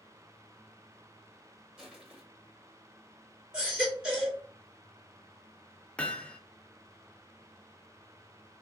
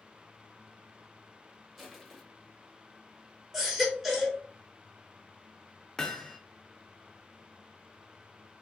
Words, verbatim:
(no speech)